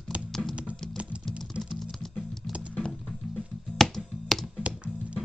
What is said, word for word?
(no speech)